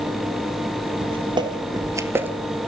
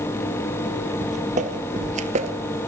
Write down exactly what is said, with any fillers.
(no speech)